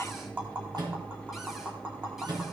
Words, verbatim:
(no speech)